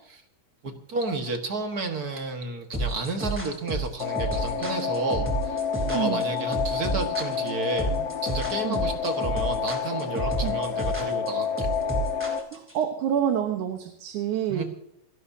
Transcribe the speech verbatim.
보통 이제 처음에는 그냥 아는 사람들 통해서 가는 게 가장 편해서 너가 음. 만약에 한 두세 달쯤 뒤에 진짜 게임하고 싶다 그러면 나한테 한번 연락 주면 내가 데리고 나갈게. 어, 그러면 너무 너무 좋지. 음.